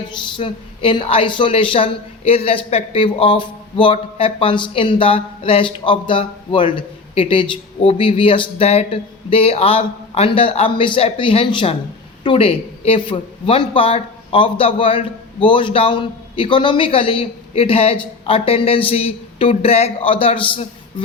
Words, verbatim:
in isolation irrespective of what happens in the rest of the world. It is obvious that they are under a misapprehension. Today, if one part of the world goes down economically, it has a tendency to drag others